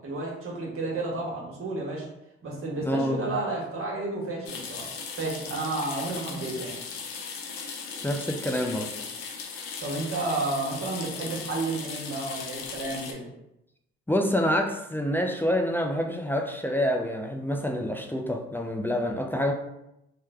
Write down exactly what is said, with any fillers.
الوايت شوكليت كده كده طبعا اصول يا باشا، بس البيستاشيو ده لا لا اختراع جديد وفاشل بصراحه، فاشل. انا عمري ما حبيته. نفس الكلام برضه. طب انت مثلا بتحب تحلي منين بقى ولا ايه الكلام كده؟ بص انا عكس الناس شويه، ان انا ما بحبش الحلويات الشرقيه قوي، يعني بحب مثلا القشطوطه لو من بلبن اكتر حاجه